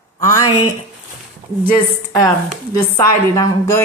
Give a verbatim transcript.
I just um, decided I'm going